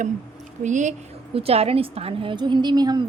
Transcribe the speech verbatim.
ये उच्चारण स्थान है जो हिंदी में हम